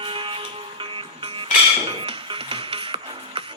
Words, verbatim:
(no speech)